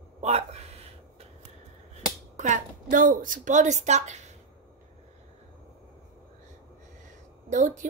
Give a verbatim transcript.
What? Crap. No, it's about to start. Don't you